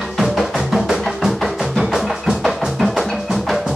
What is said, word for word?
(no speech)